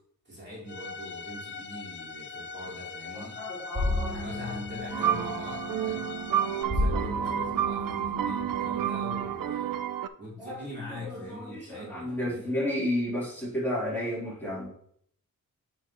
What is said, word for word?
تساعدني برضه وتمسك ايدي في الحوار ده، فاهمني؟ يعني مثلا هنتابع حاجه مع بعض، فاهم؟ نسبب مشكله في بعض، الكلام ده و... وتزقني معاك، فاهمني؟ تساعدني في الحته دي. يعني بس كده عينيا ليك يعني.